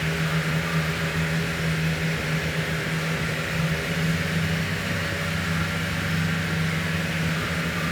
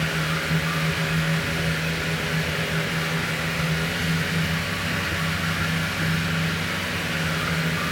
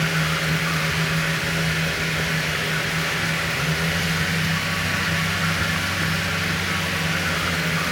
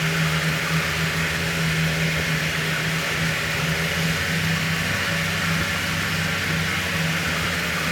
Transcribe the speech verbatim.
(no speech)